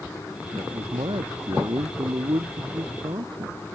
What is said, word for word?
That was Mark. Did I win from the woods this time?